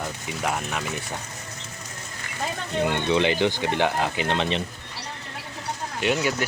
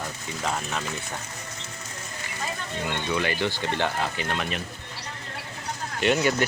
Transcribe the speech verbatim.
tindahan namin isa. Yung gulay doon sa kabila, akin naman yun. So yun, God bless.